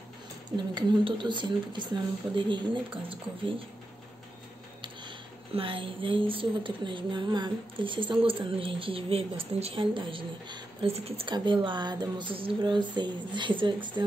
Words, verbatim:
Ainda bem que eu não tô tossindo, porque senão eu não poderia ir, né, por causa do Covid. Mas é isso, eu vou terminar de me arrumar. E vocês estão gostando, gente, de ver bastante realidade, né? Parece que descabelada, mostrando tudo pra vocês.